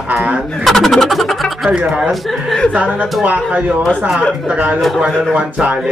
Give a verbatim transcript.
Ayan. Sana natuwa kayo sa aking Tagalog one on one challenge.